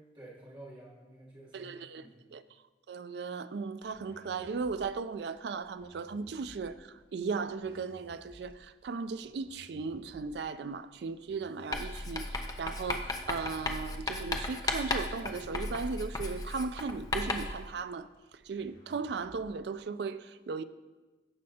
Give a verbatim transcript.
对，朋友一样的那个角色。对对对对对对，对，我觉得嗯，它很可爱，因为我在动物园看到它们的时候，它们就是一样，就是跟那个就是它们就是一群存在的嘛，群居的嘛，然后一群，然后嗯、呃就是你去看这种动物的时候，一般性都是它们看你，不是你看它们，就是通常动物园都是会有一